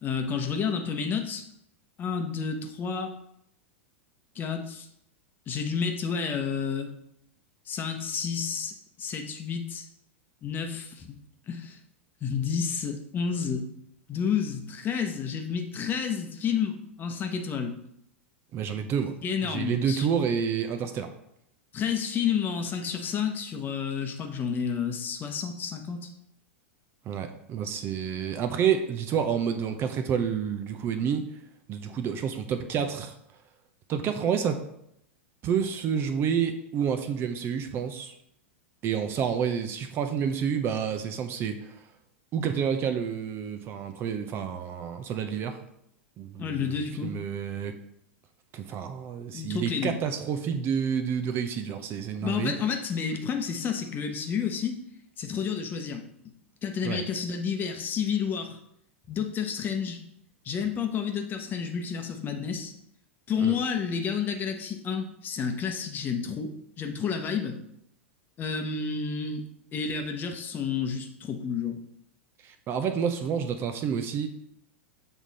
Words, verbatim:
Euh, quand je regarde un peu mes notes, un, deux, trois, quatre, j'ai dû mettre ouais, euh, cinq, six, sept, huit, neuf, dix, onze, douze, treize. J'ai mis treize films en cinq étoiles. Bah, j'en ai deux, moi. Énorme. J'ai les deux tours et Interstellar. treize films en cinq sur cinq, sur, euh, je crois que j'en ai euh, soixante, cinquante. Ouais, bah c'est... Après, dis-toi, en mode en quatre étoiles du coup et demi, du coup, je pense mon top quatre... Top quatre, en vrai, ça peut se jouer ou un film du M C U, je pense. Et en ça, en vrai, si je prends un film du M C U, bah c'est simple, c'est ou Captain America, le... Enfin, un premier... Enfin, Soldat de l'hiver. Ouais, le deux, du coup. Me... Enfin, il est catastrophique de, de, de réussite, genre, c'est, c'est une bah en fait, en fait, mais le problème, c'est ça, c'est que le M C U aussi, c'est trop dur de choisir. Captain America, ouais. Soldat de l'hiver, Civil War, Doctor Strange. J'ai même pas encore vu Doctor Strange Multiverse of Madness. Pour mmh. moi, les Gardiens de la Galaxie un, c'est un classique, j'aime trop. J'aime trop la vibe. Euh, et les Avengers sont juste trop cool, genre. Bah, en fait, moi, souvent, je note un film aussi